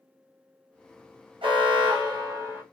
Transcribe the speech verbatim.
(no speech)